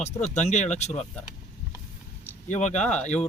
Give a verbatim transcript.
ಮಸ್ತರು ದಂಗೆ ಹೇಳಕ್ಕೆ ಶುರು ಆಗ್ತಾರೆ. ಇವಾಗ ಇವರು